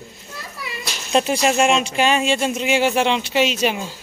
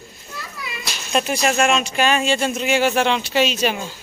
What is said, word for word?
Tatusia za rączkę, jeden drugiego za rączkę i idziemy.